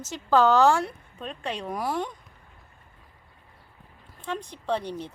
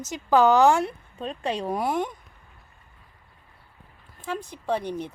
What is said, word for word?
삼십 번 볼까요? 삼십 번입니다.